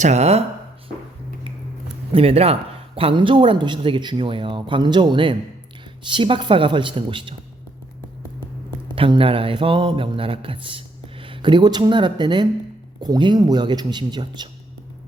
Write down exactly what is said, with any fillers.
자, 얘들아, 광저우란 도시도 되게 중요해요. 광저우는 시박사가 설치된 곳이죠. 당나라에서 명나라까지. 그리고 청나라 때는 공행무역의 중심지였죠.